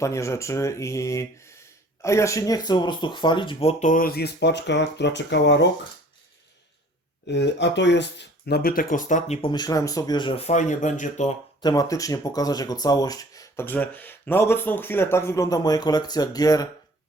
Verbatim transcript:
tanie rzeczy i... A ja się nie chcę po prostu chwalić, bo to jest paczka, która czekała rok, a to jest nabytek ostatni. Pomyślałem sobie, że fajnie będzie to tematycznie pokazać jako całość. Także na obecną chwilę tak wygląda moja kolekcja gier